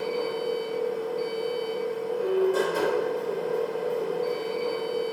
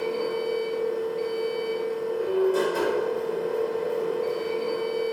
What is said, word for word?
(no speech)